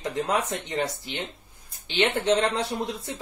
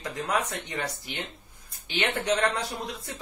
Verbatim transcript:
подниматься и расти. И это говорят наши мудрецы.